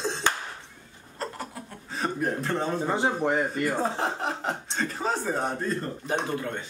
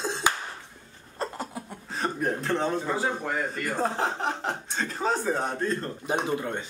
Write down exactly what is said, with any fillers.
Bien, pero vamos. No se puede, tío. ¿Qué más te da, tío? Dale tú otra vez.